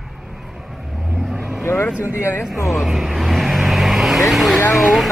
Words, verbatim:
Yo a ver si un día de estos vengo y hago una